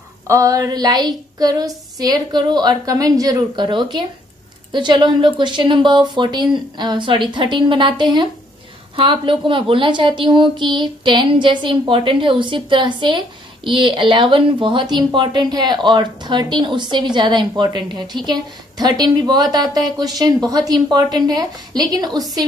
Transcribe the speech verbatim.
और लाइक करो, शेयर करो और कमेंट जरूर करो। ओके, तो चलो हम लोग question number fourteen sorry thirteen बनाते हैं। हाँ, आप लोगों को मैं बोलना चाहती हूँ कि टेन जैसे इम्पोर्टेंट है उसी तरह से ये इलेवन बहुत ही इम्पोर्टेंट है और थर्टीन उससे भी ज्यादा इम्पोर्टेंट है। ठीक है, थर्टीन भी बहुत आता है क्वेश्चन, बहुत ही इम्पोर्टेंट है, लेकिन उससे